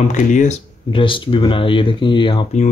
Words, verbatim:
के लिए रेस्ट भी बनाया। ये देखें, ये यहाँ पे यूँ